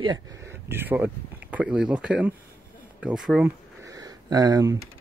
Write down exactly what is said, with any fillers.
Yeah, just thought I'd quickly look at them, go through them. Um,